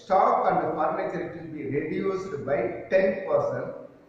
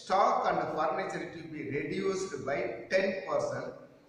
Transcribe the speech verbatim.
stock and furniture will be reduced by ten percent.